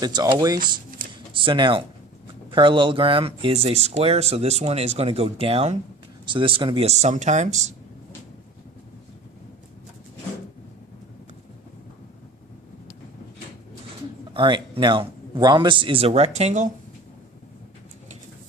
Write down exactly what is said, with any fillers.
fits always. So now, parallelogram is a square, so this one is going to go down. So this is going to be a sometimes. Alright, now rhombus is a rectangle.